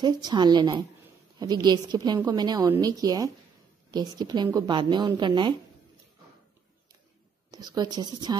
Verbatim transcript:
से छान लेना है। अभी गैस की फ्लेम को मैंने ऑन नहीं किया है, गैस की फ्लेम को बाद में ऑन करना है। तो इसको अच्छे से छान